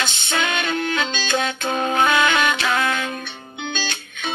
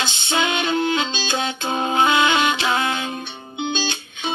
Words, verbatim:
Asa na magkatuwaan